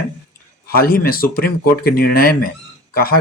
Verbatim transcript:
हाल ही में supreme court के निर्णय में कहा